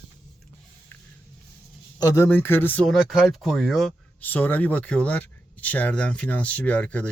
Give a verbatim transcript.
Adamın karısı ona kalp koyuyor. Sonra bir bakıyorlar içeriden finansçı bir arkadaş